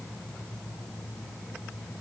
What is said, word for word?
(no speech)